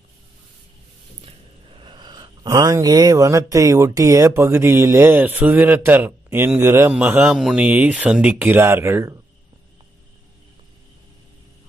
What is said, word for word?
ஆங்கே வனத்தை ஒட்டிய பகுதியிலே சுவிரதர் என்கிற மகாமுனியை சந்திக்கிறார்கள்.